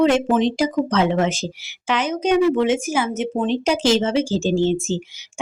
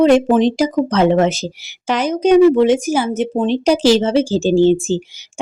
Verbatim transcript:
করে পনিরটা খুব ভালোবাসে, তাই ওকে আমি বলেছিলাম যে পনিরটাকে এইভাবে ঘেটে নিয়েছি।